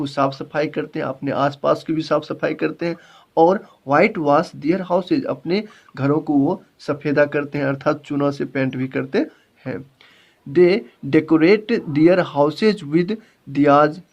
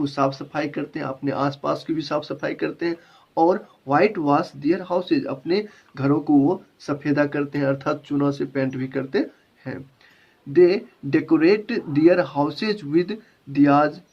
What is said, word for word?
साफ सफाई करते हैं, अपने आसपास की भी साफ सफाई करते हैं, और व्हाइट वॉश देयर हाउसेज, अपने घरों को वो सफेदा करते हैं अर्थात चूना से पेंट भी करते हैं। दे decorate their houses with Diya's